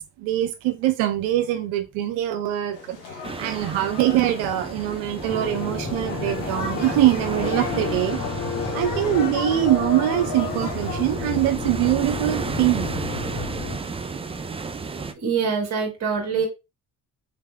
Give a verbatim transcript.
They skipped some days in between their work, and how they had uh, you know mental or emotional breakdown in the middle of the day. I think they normalize imperfection, and that's a beautiful thing. Yes, I totally